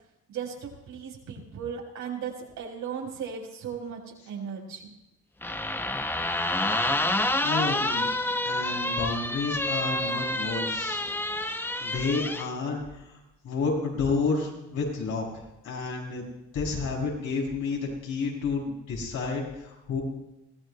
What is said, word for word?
just to please people, and that alone saves so much energy. And boundaries are not walls, they are wo- doors with lock. And this habit gave me the key to decide who